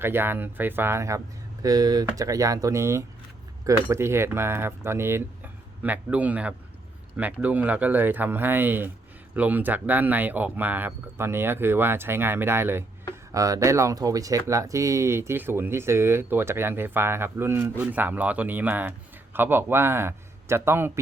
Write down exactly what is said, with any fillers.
จักรยานไฟฟ้านะครับคือจักรยานตัวนี้เกิดอุบัติเหตุมาครับตอนนี้แม็กดุ้งนะครับแม็กดุ้งแล้วก็เลยทำให้ลมจากด้านในออกมาครับตอนนี้ก็คือว่าใช้งานไม่ได้เลยเอ่อได้ลองโทรไปเช็คละที่ที่ศูนย์ที่ซื้อตัวจักรยานไฟฟ้าครับรุ่นรุ่นสามล้อตัวนี้มาเขาบอกว่าจะต้อง